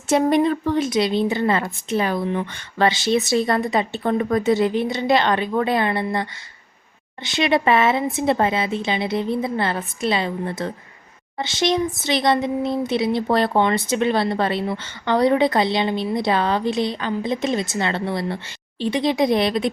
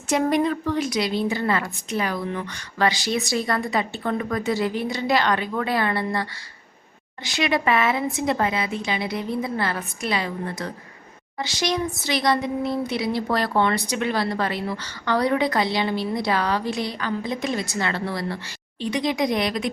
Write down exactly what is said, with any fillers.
ചെമ്പനിർപ്പൂവിൽ രവീന്ദ്രൻ അറസ്റ്റിലാവുന്നു. വർഷയെ ശ്രീകാന്ത് തട്ടിക്കൊണ്ടുപോയത് രവീന്ദ്രൻ്റെ അറിവോടെയാണെന്ന വർഷയുടെ പാരൻസിൻ്റെ പരാതിയിലാണ് രവീന്ദ്രൻ അറസ്റ്റിലാവുന്നത്. വർഷയും ശ്രീകാന്തിനെയും തിരിഞ്ഞു പോയ കോൺസ്റ്റബിൾ വന്ന് പറയുന്നു അവരുടെ കല്യാണം ഇന്ന് രാവിലെ അമ്പലത്തിൽ വെച്ച് നടന്നുവെന്നു. ഇത് കേട്ട് രേവതി